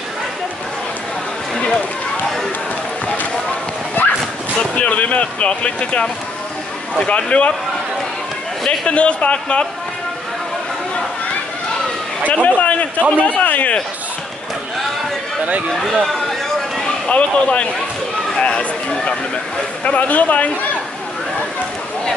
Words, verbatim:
Så bliver du ved med at knokle, ikke det, Jammer? Det er godt. Løb op. Læg den ned og spark den op. Tag den med, drenge. Tag den med, drenge. Den er ikke en videre. Op og stå, drenge. Ja, altså, de er jo gamle mand. Kom bare videre, drenge.